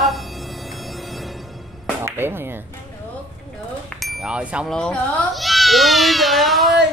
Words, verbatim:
Còn đếm thôi nha. Được, được. Rồi xong luôn. Được. Ui trời ơi.